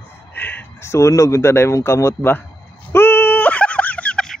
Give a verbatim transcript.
Sunog unta dai mong kamot ba?